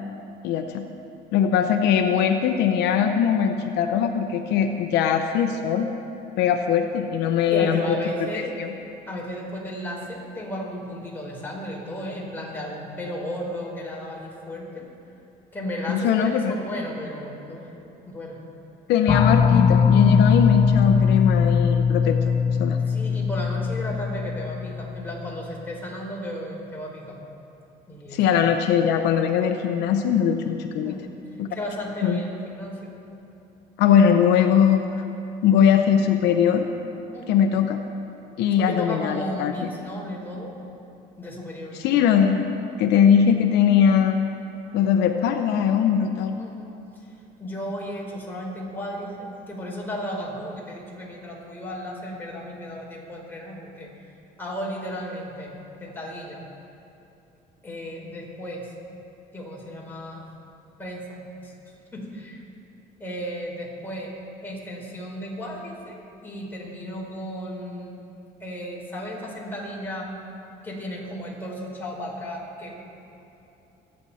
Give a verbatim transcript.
y ya está. Lo que pasa es que vuelta tenía como manchita roja porque es que ya hace sol, pega fuerte y no Y me es han que a puesto veces, protección. a veces después del láser tengo algún puntito de sangre y todo, ¿eh? En plan de algún pelo gordo que le ha dado allí fuerte. Que en verdad Eso no, supone que pero son buenos, pero uf, duele. tenía marquita. Yo he llegado y me he echado crema y protector sola. Sí, y por la noche hidratante que te va a picar. En plan, cuando se esté sanando te, te va a picar. Y Sí, a la noche ya, cuando venga del gimnasio, me ducho mucho cremita. ¿qué vas a hacer hoy en el gimnasio? Ah, bueno, luego voy a hacer superior, que me toca, y Porque toca abdominales como también. X, ¿no? De todo, de superior. Sí, lo que te dije que tenía los dos de espalda, hombro, tal. Yo hoy he hecho solamente cuádriceps, que por eso te has dado tanto, que te he dicho que mientras tú ibas al láser, en verdad a mí me daba tiempo de entrenar, porque hago literalmente sentadilla, eh, después, tío, ¿cómo se llama? Prensa. eh, después, extensión de cuádriceps y termino con, eh, ¿sabes esta sentadilla que tienes como el torso echado para atrás? Que